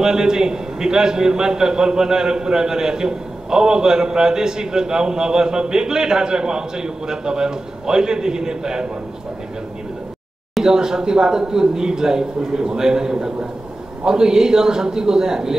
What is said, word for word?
उहाँले चाहिँ विकास निर्माणका कल्पना र कुरा गरेका थियौँ। अब गएर प्रादेशिक र गाउँ नगरमा बेग्लै ढाँचाको आउँछ यो कुरा तपाईहरु अहिलेदेखि नै तयार गर्नुहोस् भन्ने मेरो निवेदन। जनशक्तिबाट त्यो निडलाई फुलफिल हुँदैन एउटा कुरा। अर्को यही जनशक्तिको चाहिँ हामीले